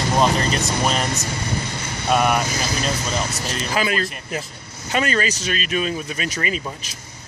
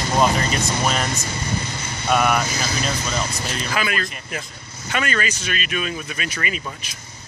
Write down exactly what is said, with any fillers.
Go out there and get some wins. Uh, you know, who knows what else? Maybe a How many, championship. Yeah. How many races are you doing with the Venturini bunch?